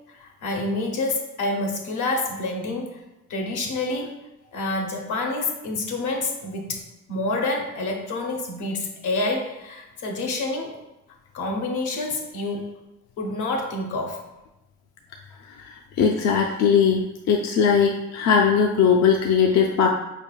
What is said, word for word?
uh, images and musculars blending traditionally uh, Japanese instruments with modern electronics beats A I, suggesting combinations you would not think of. Exactly. It's like having a global creative